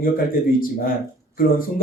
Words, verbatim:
공격할 때도 있지만 그런 순간